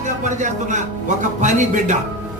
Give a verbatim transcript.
పనిచేస్తున్న ఒక పని బిడ్డ